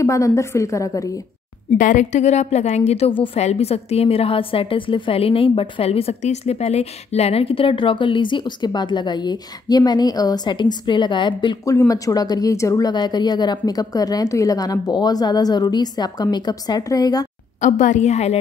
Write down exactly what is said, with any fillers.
के बाद अंदर फिल करा करिए। डायरेक्ट अगर आप लगाएंगे तो वो फैल भी सकती है। मेरा हाथ सेट है इसलिए फैली नहीं, बट फैल भी सकती है, इसलिए पहले लाइनर की तरह ड्रॉ कर लीजिए, उसके बाद लगाइए। ये मैंने सेटिंग स्प्रे लगाया है, बिल्कुल भी मत छोड़ा करिए, ज़रूर लगाया करिए। अगर आप मेकअप कर रहे हैं तो ये लगाना बहुत ज़्यादा ज़रूरी है, इससे आपका मेकअप सेट रहेगा। अब बारी है हाईलाइट